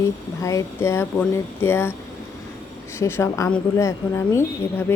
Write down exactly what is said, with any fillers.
ভাইয়ের দেয়া বোনের দেয়া সেসব আমগুলো এখন আমি এভাবে